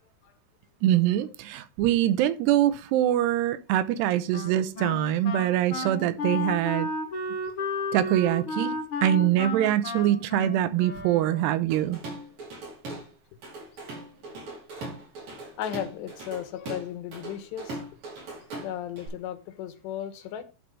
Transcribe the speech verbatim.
hmm We didn't go for appetizers this time, but I saw that they had takoyaki. I never actually tried that before, have you? I have. It's uh, surprisingly delicious. The little octopus balls, right?